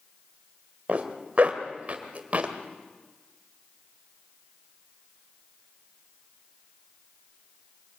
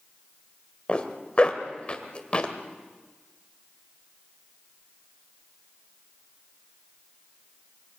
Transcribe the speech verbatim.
(no speech)